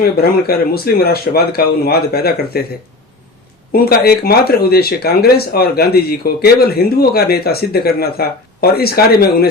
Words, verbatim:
में भ्रमण कर मुस्लिम राष्ट्रवाद का उन्माद पैदा करते थे। उनका एकमात्र उद्देश्य कांग्रेस और गांधी जी को केवल हिंदुओं का नेता सिद्ध करना था और इस कार्य में उन्हें